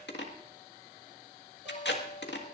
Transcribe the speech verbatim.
(no speech)